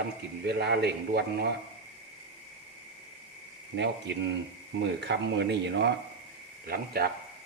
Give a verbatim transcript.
ทำกินเวลาเร่งด่วนเนาะแนวกินมือคำมือนี่เนาะหลังจาก